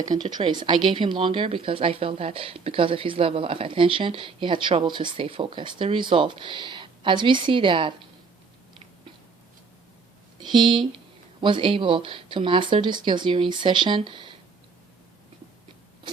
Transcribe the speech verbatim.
to trace. I gave him longer because I felt that because of his level of attention, he had trouble to stay focused. The result, as we see that he was able to master the skills during session